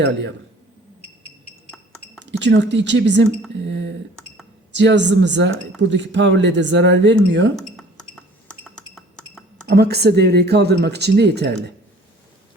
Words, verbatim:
ayarlayalım. iki nokta iki bizim e, cihazımıza, buradaki power led'e zarar vermiyor. Ama kısa devreyi kaldırmak için de yeterli.